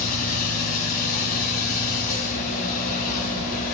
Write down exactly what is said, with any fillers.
(no speech)